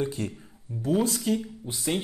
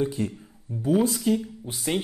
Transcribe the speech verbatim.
aqui. Busque o sentimento